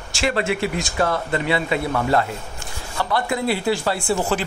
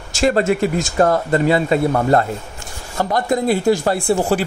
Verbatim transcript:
छः बजे के बीच का दरमियान का ये मामला है। हम बात करेंगे हितेश भाई से, वो खुद ही